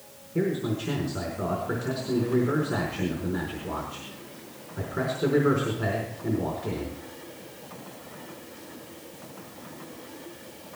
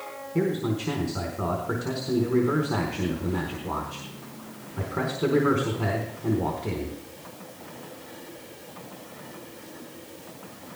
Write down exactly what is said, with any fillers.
Here is my chance, I thought, for testing the reverse action of the magic watch. I pressed the reversal peg and walked in.